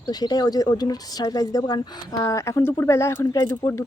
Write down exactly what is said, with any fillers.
তো সেটাই ওই যে ওর জন্য সারপ্রাইজ দেবো, কারণ এখন দুপুরবেলা, এখন প্রায় দুপুর দুটো